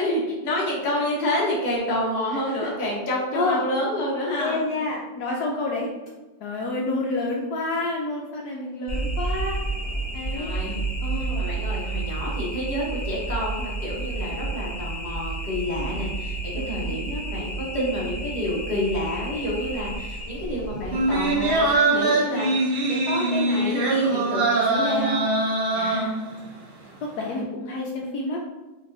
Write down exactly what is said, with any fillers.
Nói những câu như thế thì càng tò mò hơn nữa, càng trông trong Ờ, ao lớn hơn nữa ha. nghe nha, nói xong câu đấy, trời ơi, nôn lớn quá, nôn sau này mình lớn quá. Đấy, Rồi, ờ, nhưng mà bạn ơi, hồi nhỏ thì thế giới của trẻ con á, kiểu như là, rất là tò mò, kỳ lạ nè, thì cái thời điểm đó bạn có tin vào những cái điều kỳ lạ, ví dụ như là những cái điều mà bạn tò mò, nghĩ như là sẽ có cái này, cái kia, hiện tượng này xảy ra hông? À, lúc bé mình cũng hay xem phim lắm.